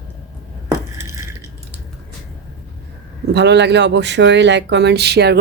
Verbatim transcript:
ভালো লাগলে অবশ্যই লাইক কমেন্ট শেয়ার